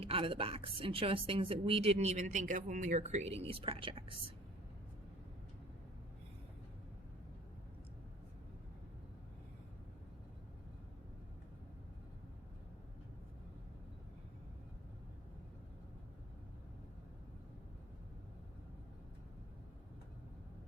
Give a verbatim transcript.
out of the box and show us things that we didn't even think of when we were creating these projects.